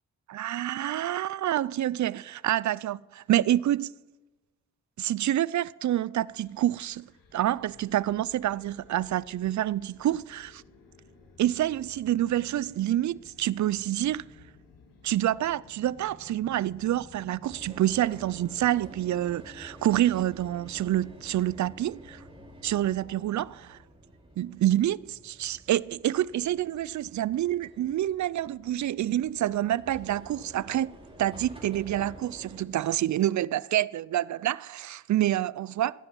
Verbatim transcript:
Ah! OK, OK. Ah d'accord. Mais écoute, si tu veux faire ton ta petite course, hein, parce que tu as commencé par dire: «Ah ça, tu veux faire une petite course», essaye aussi des nouvelles choses. Limite, tu peux aussi dire: tu dois pas tu dois pas absolument aller dehors faire la course, tu peux aussi aller dans une salle et puis, heu, courir, heu, dans sur le sur le tapis sur le tapis roulant. L limite, é é écoute, essaye des nouvelles choses. Il y a mille mille manières de bouger et limite, ça doit même pas être de la course. Après, tu as dit que tu aimais bien la course, surtout que tu as reçu des nouvelles baskets, heu, bla bla bla. Mais, heu, en soi